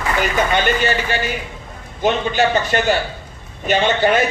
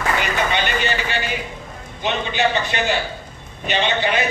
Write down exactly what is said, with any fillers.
आलं की या ठिकाणी कोण कुठल्या पक्षाचा हे आम्हाला कळायचं